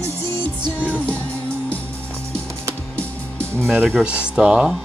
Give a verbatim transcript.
Beautiful. Madagascar.